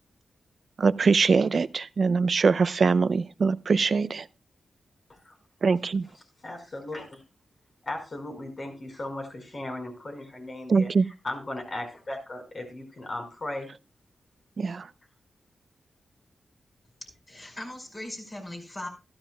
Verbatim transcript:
I'll appreciate it, and I'm sure her family will appreciate it. Thank you. Absolutely. Absolutely. Thank you so much for sharing and putting her name there. Thank you. I'm going to ask Becca if you can um, pray. Yeah. Our most gracious Heavenly Father,